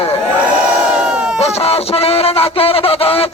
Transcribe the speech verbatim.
প্রশাসনের নাকের ডগা